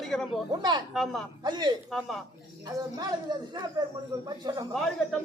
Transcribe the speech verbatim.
உண்மை. ஆமா. ஐயே ஆமா. அது மேல பேர் பண்ணி படிச்சு